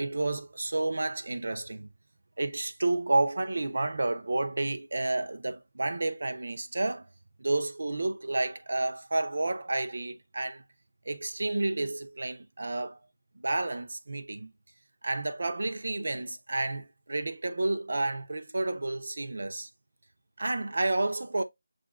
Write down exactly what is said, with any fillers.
It was so much interesting. It's too oftenly wondered what day uh, the one day prime minister, those who look like uh, for what I read, an extremely disciplined, uh, balanced meeting, and the publicly events and predictable and preferable seamless. And I also